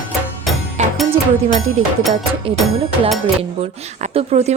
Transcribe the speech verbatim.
এখন যে প্রতিমাটি দেখতে পাচ্ছ এটা হলো ক্লাব রেইনবোর। আর তো প্রতিমা